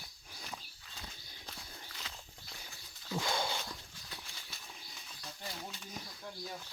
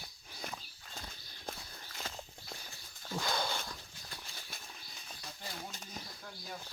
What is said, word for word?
(no speech)